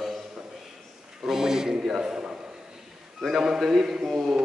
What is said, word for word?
românii din diaspora. Noi ne-am întâlnit cu